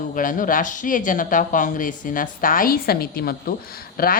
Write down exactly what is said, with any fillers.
ಇವುಗಳನ್ನು ರಾಷ್ಟ್ರೀಯ ಜನತಾ ಕಾಂಗ್ರೆಸ್ಸಿನ ಸ್ಥಾಯಿ ಸಮಿತಿ ಮತ್ತು